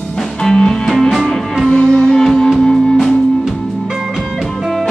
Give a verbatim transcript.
(no speech)